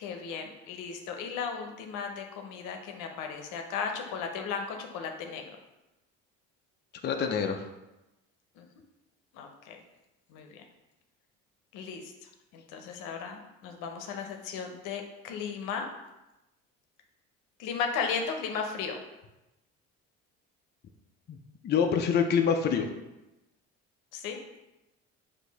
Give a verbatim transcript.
Qué bien, listo. Y la última de comida que me aparece acá, chocolate blanco, chocolate negro. Chocolate negro. Ujú. Ok, muy bien. Listo. Entonces ahora nos vamos a la sección de clima. ¿Clima caliente o clima frío? Yo prefiero el clima frío. ¿Sí?